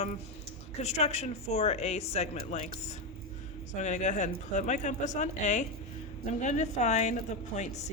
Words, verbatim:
Um, construction for a segment length. So I'm going to go ahead and put my compass on A, and I'm going to find the point C.